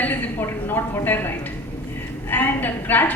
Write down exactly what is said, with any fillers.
is important, not what I write. And uh, gradually